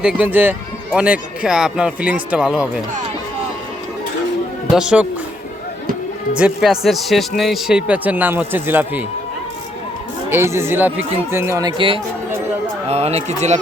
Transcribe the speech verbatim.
দেখবেন যে অনেক আপনার ফিলিংসটা ভালো হবে। দর্শক, যে প্যাচের শেষ নেই সেই প্যাচের নাম হচ্ছে জিলাপি। এই যে জিলাপি কিনতেন অনেকে, অনেকে জিলাপি